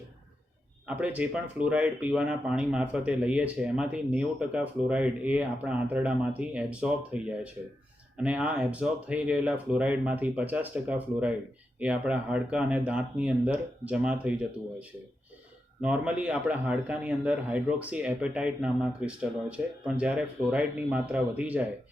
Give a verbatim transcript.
આપણે જે પણ ફ્લોરાઇડ પીવાના પાણી મારફતે લઈએ છીએ એમાંથી નેવું ટકા ફ્લોરાઇડ એ આપણા આંતરડામાંથી એબ્ઝોર્બ થઈ જાય છે અને આ એબ્ઝોર્બ થઈ ગયેલા ફ્લોરાઇડમાંથી પચાસ ટકા ફ્લોરાઇડ એ આપણા હાડકાં અને દાંતની અંદર જમા થઈ જતું હોય છે. નોર્મલી આપણા હાડકાની અંદર હાઇડ્રોક્સી એપેટાઇટ નામના ક્રિસ્ટલ હોય છે, પણ જ્યારે ફ્લોરાઇડની માત્રા વધી જાય